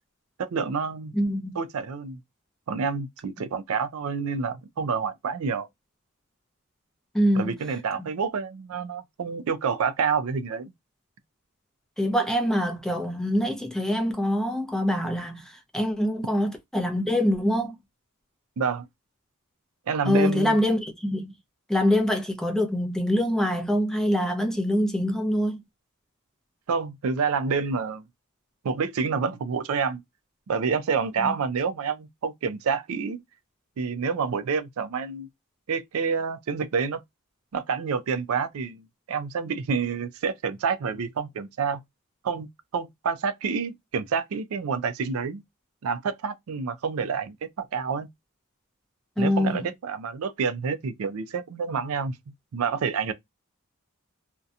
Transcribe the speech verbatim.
chất lượng nó Ừm. trôi chảy hơn. Còn em chỉ chạy quảng cáo thôi nên là không đòi hỏi quá nhiều. Bởi Ừm. vì cái nền tảng Facebook ấy, nó nó không yêu cầu quá cao về cái hình đấy. Thế bọn em mà, kiểu, nãy chị thấy em có có bảo là em cũng có phải làm đêm, đúng không? Vâng. Em làm Ờ, thế làm đêm. đêm vậy thì làm đêm vậy thì có được tính lương ngoài không? Hay là vẫn chỉ lương chính không thôi? Không, thực ra làm đêm là mục đích chính là vẫn phục vụ cho em. Bởi vì em xây quảng cáo Ừm. mà nếu mà em không kiểm tra kỹ thì nếu mà buổi đêm chẳng may cái cái ờ, chiến dịch đấy nó nó cắn nhiều tiền quá thì em sẽ bị sếp khiển trách bởi vì không kiểm tra, không không quan sát kỹ, kiểm tra kỹ cái nguồn tài chính đấy, làm thất thoát mà không để lại kết quả cao ấy. Ờ. Nếu không đạt được kết quả mà đốt tiền thế thì kiểu gì sếp cũng sẽ mắng em và có thể ảnh hưởng